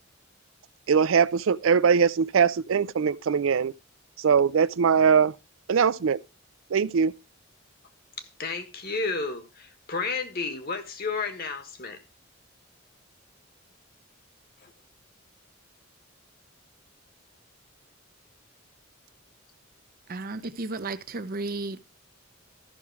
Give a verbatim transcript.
it'll happen so everybody has some passive income coming in. So that's my uh, announcement. Thank you. Thank you. Brandy, what's your announcement? Um, if you would like to read